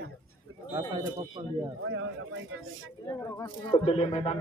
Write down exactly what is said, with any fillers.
तो चलिए मैदान